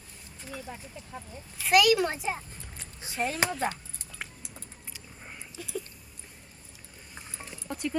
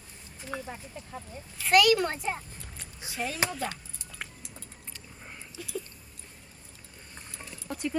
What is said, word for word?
তুমি এই বাটিতে খাবে সেই মজা সেই মজা